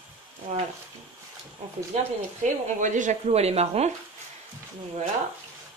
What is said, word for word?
Voilà. On fait bien pénétrer. On voit déjà que l'eau elle est marron. Donc voilà.